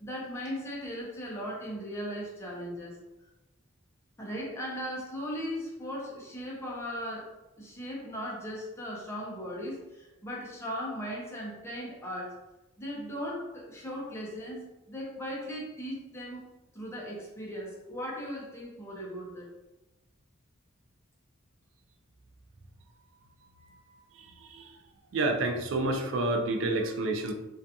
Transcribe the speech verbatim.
That mindset helps a lot in real life challenges, right? And uh, slowly sports shape our shape not just uh, strong bodies but strong minds and trained arts. They don't shout lessons, they quietly teach them through the experience. What do you think more about that? Yeah, thanks so much for detailed explanation.